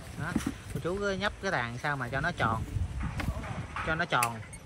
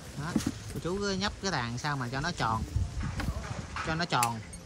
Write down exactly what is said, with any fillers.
Đó, cô chú nhấp cái đàn sao mà cho nó tròn, cho nó tròn